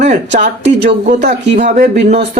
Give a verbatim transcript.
চারটি যোগ্যতা কিভাবে বিন্যস্ত